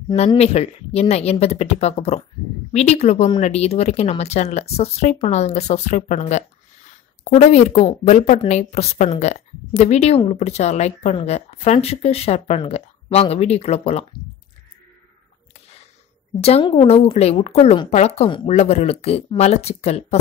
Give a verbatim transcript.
நன்மைகள் என்ன என்பதை பற்றி பார்க்க போகிறோம். வீடியோக்குள்ள போக முன்னாடி இது வரைக்கும் நம்ம சேனலை சப்ஸ்கிரைப் பண்ணாதவங்க சப்ஸ்கிரைப் பண்ணுங்கள். கூடவே இருக்கும் பெல் பட்டனை ப்ரெஸ் பண்ணுங்கள். இந்த வீடியோ உங்களுக்கு பிடிச்சா லைக் பண்ணுங்கள், ஃப்ரெண்ட்ஸுக்கு ஷேர் பண்ணுங்கள். வாங்க வீடியோக்குள்ளே போகலாம். ஜங்க் உணவுகளை உட்கொள்ளும் பழக்கம் உள்ளவர்களுக்கு மலச்சிக்கல்,